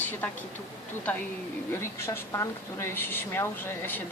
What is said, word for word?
Taki tu, tutaj rikszasz pan, który się śmiał, że ja się